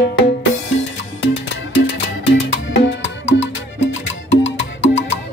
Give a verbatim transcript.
(no speech)